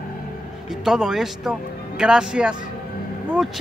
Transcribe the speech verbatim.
Y todo esto gracias, muchas